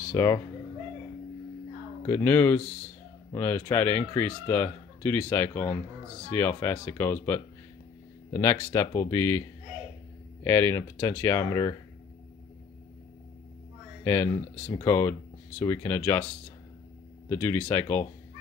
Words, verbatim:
So, good news. I'm going to try to increase the duty cycle and see how fast it goes, but the next step will be adding a potentiometer and some code so we can adjust the duty cycle